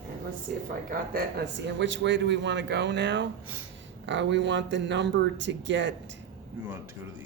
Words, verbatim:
And let's see if I got that. Let's see. And which way do we want to go now? Uh, we want the number to get... We want it to go to the